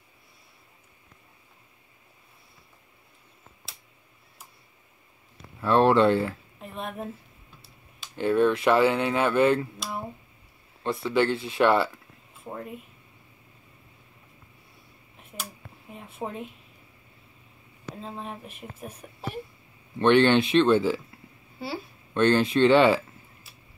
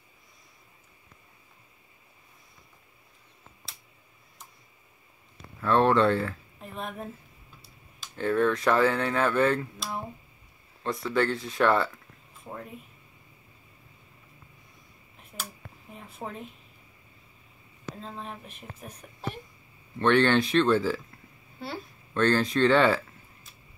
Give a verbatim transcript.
How old are you? Eleven. Have you ever shot anything that big? No. What's the biggest you shot? Forty. I think, yeah, forty. And then I have to shoot this thing. Where are you going to shoot with it? Hmm? Where are you going to shoot at?